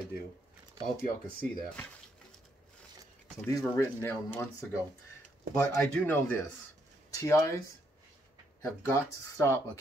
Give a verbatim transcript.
I do. I hope y'all can see that. So these were written down months ago. But I do know this. T Is have got to stop